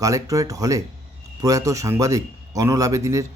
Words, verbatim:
collectorate হলে প্রয়াত সাংবাদিক অনল আবেদিনের